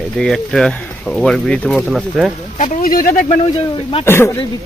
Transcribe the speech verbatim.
এদিকে একটা ওভারব্রিজের মতন আছে, তারপর ওই যে ওটা দেখবেন, ওই যে মাঠের